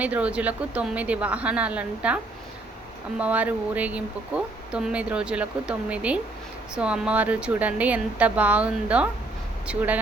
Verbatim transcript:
తొమ్మిది రోజులకు తొమ్మిది వాహనాలంట అమ్మవారి ఊరేగింపుకు. తొమ్మిది రోజులకు తొమ్మిది. సో అమ్మవారు చూడండి ఎంత బాగుందో చూడగా